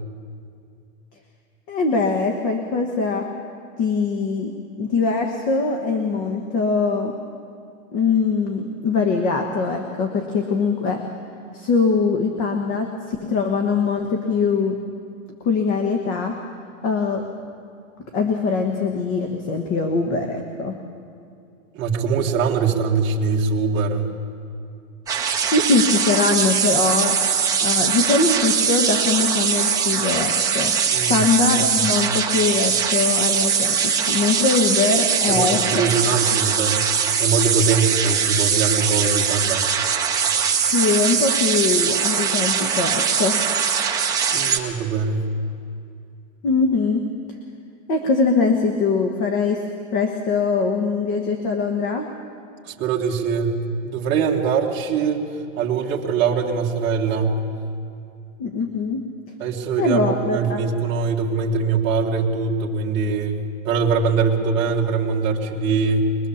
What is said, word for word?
Eh beh, è qualcosa di diverso e molto mm, variegato, ecco, perché comunque sul Panda si trovano molte più culinarietà, eh, a differenza di, ad esempio, Uber, ecco. Ma comunque saranno ristoranti cinesi su Uber. Sì, sì, ci saranno, però eh, dipende tutto da come fanno il cibo, ecco. Panda è molto più diretto ai asiatici, mentre Uber È molto è più, anzi, è molto potente il cibo asiatico di Panda. sì, è un po' più autentico, ecco. Molto bene. Mhm. E cosa ne pensi tu? Farai presto un viaggetto a Londra? Spero di sì. Dovrei andarci a luglio per la laurea di mia sorella. Mhm. Adesso E boh, vediamo come allora. finiscono i documenti di mio padre e tutto, quindi... Però dovrebbe andare tutto bene, dovremmo andarci lì